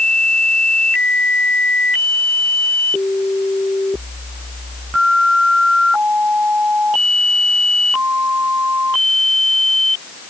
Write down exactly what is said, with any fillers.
(no speech)